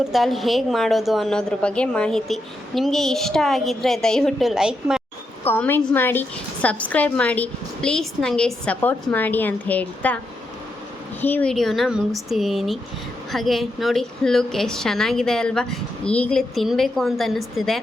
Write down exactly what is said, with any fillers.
ದಾಲ್ ಹೇಗೆ ಮಾಡೋದು ಅನ್ನೋದ್ರ ಬಗ್ಗೆ ಮಾಹಿತಿ. ನಿಮಗೆ ಇಷ್ಟ ಆಗಿದ್ದರೆ ದಯವಿಟ್ಟು ಲೈಕ್ ಮಾಡಿ, ಕಾಮೆಂಟ್ ಮಾಡಿ, ಸಬ್ಸ್ಕ್ರೈಬ್ ಮಾಡಿ, ಪ್ಲೀಸ್ ನನಗೆ ಸಪೋರ್ಟ್ ಮಾಡಿ ಅಂತ ಹೇಳ್ತಾ ಈ ವಿಡಿಯೋನ ಮುಗಿಸ್ತಿದ್ದೀನಿ. ಹಾಗೆ ನೋಡಿ, ಲುಕ್ ಎಷ್ಟು ಚೆನ್ನಾಗಿದೆ ಅಲ್ವಾ? ಈಗಲೇ ತಿನ್ನಬೇಕು ಅಂತ ಅನ್ನಿಸ್ತಿದೆ.